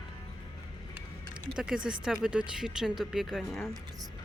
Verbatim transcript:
Takie zestawy do ćwiczeń, do biegania.